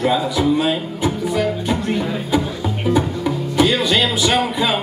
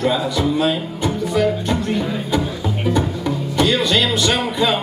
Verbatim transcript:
Drives a man to the factory, gives him some company.